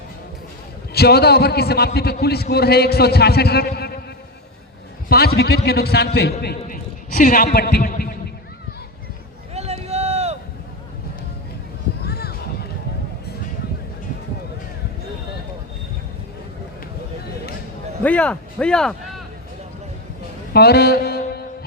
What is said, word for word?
चौदह ओवर की समाप्ति पे कुल स्कोर है एक सौ छियासठ रन। पांच विकेट के नुकसान पे श्री रामपट्टी। भैया भैया और